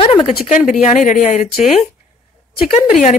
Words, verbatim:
நமக்கு chicken biryani ready ஆயிருச்சு. Chicken biryani